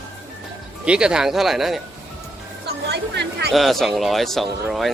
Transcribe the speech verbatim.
กี่กระถางเท่าไหร่นะเนี่ยสองร้อยทุกอันค่ะเออสองร้อยสองร้อย